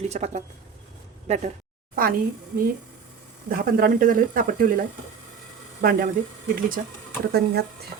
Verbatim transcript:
इडलीच्या पात्रात बॅटर. पाणी मी दहा पंधरा मिनटं झाले तापत ठेवलेलं आहे भांड्यामध्ये इडलीच्या. तर आता मी ह्यात